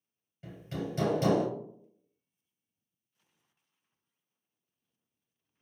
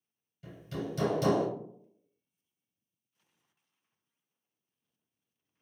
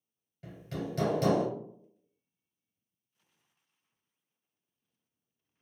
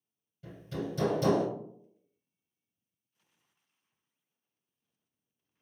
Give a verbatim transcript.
(no speech)